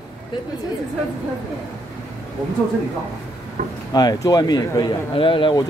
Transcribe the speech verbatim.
车子车子车子，我们坐这里就好了。哎，坐外面也可以啊。来来来，我坐。